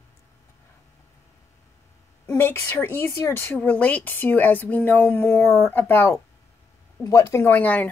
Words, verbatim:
makes her easier to relate to as we know more about what's been going on in